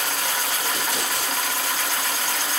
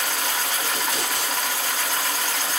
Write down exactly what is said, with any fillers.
(no speech)